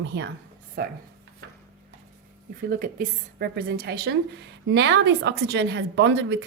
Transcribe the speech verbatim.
here. So if we look at this representation, now this oxygen has bonded with